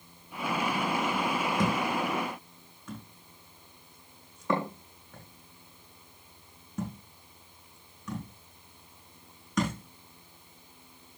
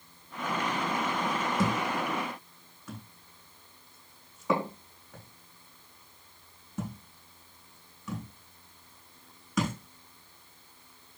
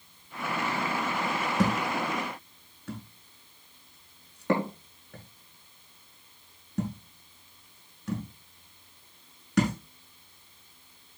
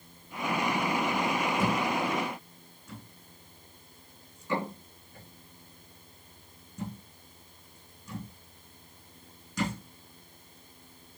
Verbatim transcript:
(no speech)